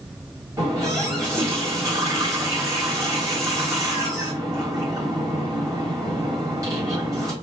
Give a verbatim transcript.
(no speech)